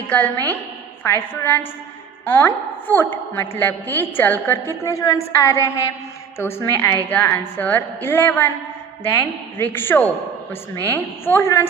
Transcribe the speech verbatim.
Cycle में five students, on foot मतलब कि चलकर कितने स्टूडेंट्स आ रहे हैं, तो उसमें आएगा आंसर इलेवन। देन रिक्शो, उसमें फोर स्टूडेंट्स